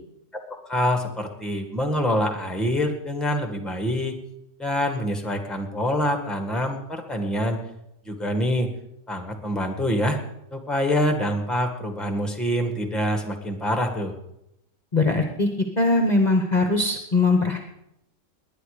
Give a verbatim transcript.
Satu hal seperti mengelola air dengan lebih baik dan menyesuaikan pola tanam pertanian juga nih sangat membantu ya supaya dampak perubahan musim tidak semakin parah tuh. Berarti kita memang harus memperhatikan